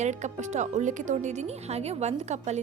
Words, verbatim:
ಎರಡು ಕಪ್ ಅಷ್ಟು ಅವಲಕ್ಕಿ ತೊಗೊಂಡಿದ್ದೀನಿ. ಹಾಗೆ ಒಂದು ಕಪ್ಪಲ್ಲಿ